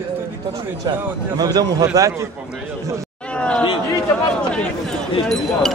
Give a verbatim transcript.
Ми будемо у газеті.